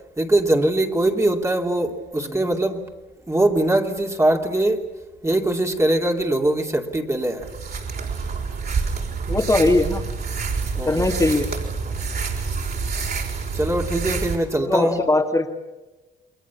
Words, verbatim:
एक जनरली कोई भी होता है वो उसके मतलब वो बिना किसी स्वार्थ के यही कोशिश करेगा कि लोगों की सेफ्टी पहले आए। वो तो है ही है ना, करना ही चाहिए। चलो ठीक है, फिर मैं चलता हूँ। बात फिर